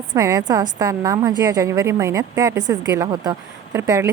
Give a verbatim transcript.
महिन्याचा असताना म्हणजे या जानेवारी महिन्यात पॅरालिसिस गेला होता. तर पॅरालिसिस